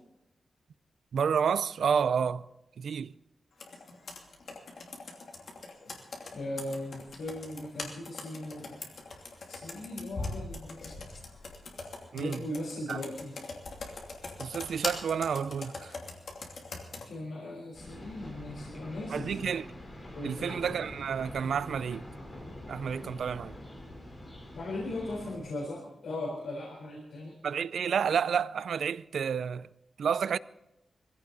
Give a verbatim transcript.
بره مصر اه اه كتير. آه، فيلم كان فيه اسمه اسمه ايه اللي هو عمل مين؟ بيمثل دلوقتي. وصف لي شكله وانا هقوله لك. كان معاه اسمه ايه؟ هديك هنت. الفيلم ده كان كان مع احمد عيد. احمد عيد كان طالع معاه. احمد عيد اللي هو توفى من شويه صح؟ اه لا احمد عيد تاني. احمد عيد ايه؟ لا لا لا احمد عيد آه، اللي قصدك عيد